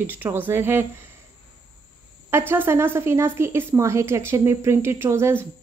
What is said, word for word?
Trouser है। अच्छा, सना सफीनास की इस माह कलेक्शन में प्रिंटेड ट्राउज़र्स